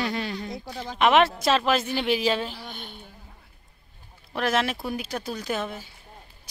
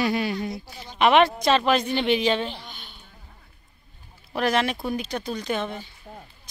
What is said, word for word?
আবার চার পাঁচ দিনে বেরিয়ে যাবে, ওরা জানে কোন দিকটা তুলতে হবে।